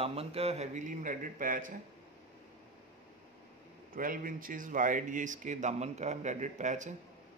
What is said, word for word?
दामन का heavily embroidered patch है, ट्वेल्व इंचेस वाइड ये इसके दामन का एम्ब्रॉयडर्ड पैच है।